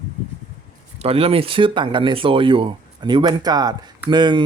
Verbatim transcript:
ตอนนี้เรามีชื่อต่างกันในโซอยู่อันนี้แวนการ์ดหนึ่ง